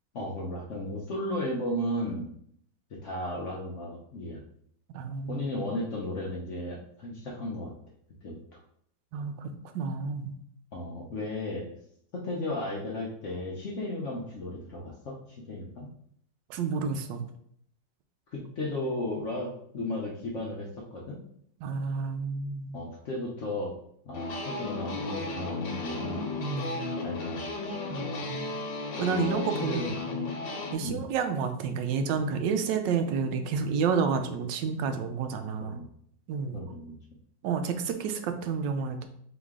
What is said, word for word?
어, 그럼 락앤롤. 솔로 앨범은 이제 다 락앤롤이야. 아, 본인이 원했던 노래를 이제 하기 시작한 것 같아. 그때부터. 아, 그렇구나. 어, 왜 서태지와 아이들 할 때 시대유감 혹시 노래 들어봤어? 시대유감? 그건 모르겠어. 그때도 락 음악을 기반으로 했었거든? 아, 어, 그때부터 아, 태지 노래 엄청 잘 나오는구나. 알게 됐지. 나는 이런 거 보면 되게 음, 신기한 것 같아. 그러니까 예전 그 일 세대들이 계속 이어져가지고 지금까지 온 거잖아. 음. 그런 거지. 어, 잭스키스 같은 경우에도